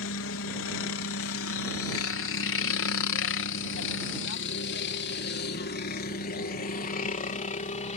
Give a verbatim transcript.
(no speech)